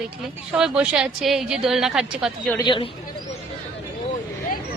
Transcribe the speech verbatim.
দেখলে সবাই বসে আছে, এই যে দোলনা খাচ্ছে কত জোরে জোরে।